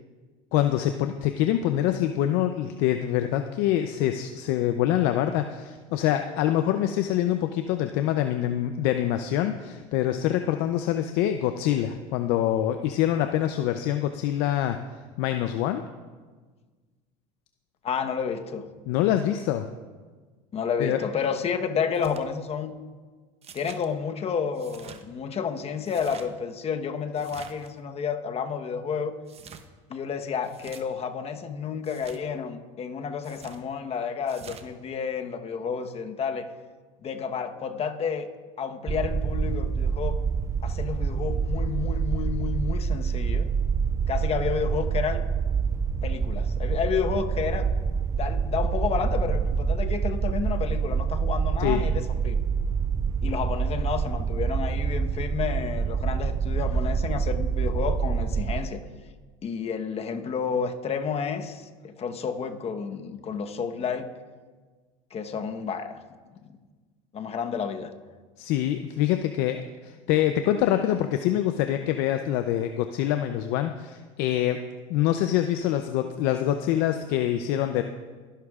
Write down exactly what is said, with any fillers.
Cuando se pon se quieren poner así bueno, de verdad que se se vuelan la barda. O sea, a lo mejor me estoy saliendo un poquito del tema de anime de animación, pero estoy recordando, ¿sabes qué? Godzilla, cuando hicieron apenas su versión Godzilla Minus One. Ah, no lo he visto. ¿No lo has visto? No lo he visto, pero, pero sí es verdad que los japoneses son... Tienen como mucho, mucha conciencia de la perfección. Yo comentaba con alguien hace unos días, hablamos de videojuegos, y yo le decía que los japoneses nunca cayeron en una cosa que se armó en la década del dos mil diez en los videojuegos occidentales, de capaz, por tal de ampliar el público de los videojuegos, hacer los videojuegos muy, muy, muy, muy, muy sencillos. Casi que había videojuegos que eran películas. Hay, hay videojuegos que eran, da, da un poco para adelante, pero lo importante aquí es que tú estás viendo una película, no estás jugando nada, sí, ni el desafío. Y los japoneses no, se mantuvieron ahí bien firmes, los grandes estudios japoneses, en hacer videojuegos con exigencia. Y el ejemplo extremo es From Software con, con los Souls-like, que son, vaya, lo más grande de la vida. Sí, fíjate que te, te cuento rápido porque sí me gustaría que veas la de Godzilla Minus One. Eh, no sé si has visto las, las Godzillas que hicieron de